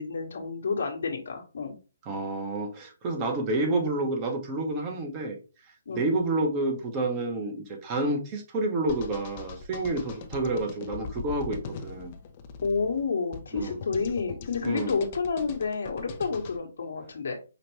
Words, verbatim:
있는 정도도 안 되니까. 어. 어, 그래서 나도 네이버 블로그, 나도 블로그는 하는데, 응. 네이버 블로그보다는 이제 다음 티스토리 블로그가 수익률이 더 좋다 그래가지고 나는 그거 하고 있거든. 오, 티스토리? 근데 그게 음. 또 오픈하는데 어렵다고 들었던 것 같은데.